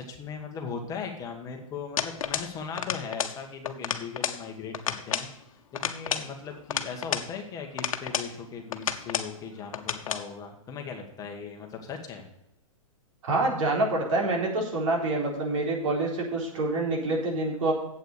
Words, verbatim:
सच में मतलब होता है क्या? मेरे को मतलब मैंने सुना तो है ऐसा कि लोग इल्लीगली माइग्रेट करते हैं, लेकिन ये मतलब कि ऐसा होता है क्या कि इस पे देशों के बीच से होके जाना पड़ता होगा? तुम्हें क्या लगता है ये मतलब सच है? हाँ, जाना पड़ता है, मैंने तो सुना भी है, मतलब मेरे कॉलेज से कुछ स्टूडेंट निकले थे जिनको